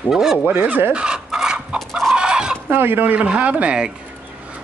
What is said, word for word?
Whoa, what is it? No, you don't even have an egg.